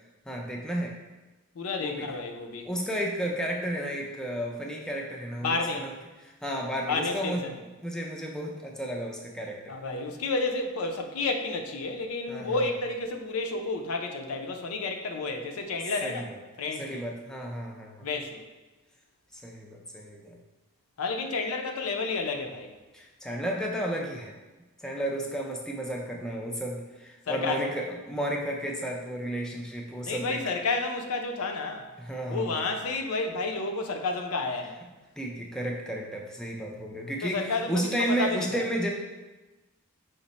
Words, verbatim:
हाँ देखना है पूरा वो भी। देखना भाई वो भी। उसका एक कैरेक्टर है ना, एक फनी कैरेक्टर है ना, बारनी। उसका नाम क्या- हाँ बारनी, बारनी उसका मुझ- स्टिनसन। मुझे मुझे बहुत अच्छा लगा उसका कैरेक्टर। हाँ भाई उसकी वजह से प- सबकी एक्टिंग अच्छी है, लेकिन हाँ वो हाँ, एक तरीके से पूरे शो को उठा के चलता है, बिकॉज फनी कैरेक्टर वो है, जैसे चैंडलर है सही ना बात, फ्रेंड्स सही में, बात, हाँ हाँ हाँ हाँ, वैसे। सही बात, सही बात। हाँ लेकिन चैंडलर का तो लेवल ही अलग है भाई। सैंडलर का तो अलग ही है। सैंडलर उसका मस्ती मजाक करना वो सब, और सरकाजम। मोनिका, मोनिका के साथ वो रिलेशनशिप वो नहीं सब भाई, एक। सरकाजम उसका जो था ना, हाँ वो हाँ वहां हाँ, से ही भाई, भाई लोगों को सरकाजम का आया है। ठीक है, करेक्ट करेक्ट, आप सही बात बोल रहे हो, तो क्योंकि सरकाजम का उस किसी को टाइम पता में भी नहीं उस था। टाइम में जब